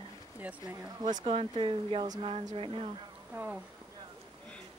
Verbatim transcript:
Yes, ma'am. What's going through y'all's minds right now? Oh,